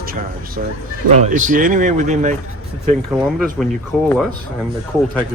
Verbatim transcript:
charge. So right. If you're anywhere within that ten kilometres, when you call us and the call takers